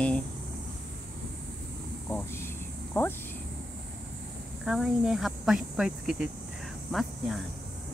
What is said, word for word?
ゴシゴシ。かわいいね、葉っぱいっぱいつけてますじゃん。